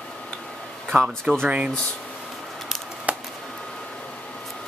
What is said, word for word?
Common skill drains.